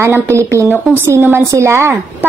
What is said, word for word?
ng Pilipino kung sino man sila.